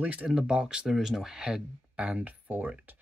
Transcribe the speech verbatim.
At least in the box there is no headband for it.